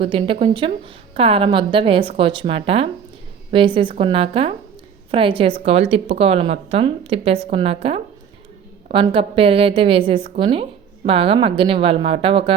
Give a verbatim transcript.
తింటే కొంచెం కారం వద్ద వేసుకోవచ్చు అన్నమాట. వేసేసుకున్నాక ఫ్రై చేసుకోవాలి, తిప్పుకోవాలి. మొత్తం తిప్పేసుకున్నాక వన్ కప్ పెరుగు అయితే వేసేసుకుని బాగా మగ్గనివ్వాలన్నమాట. ఒక